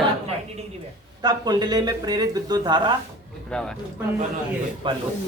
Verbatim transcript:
तब कुंडली में प्रेरित विद्युत धारा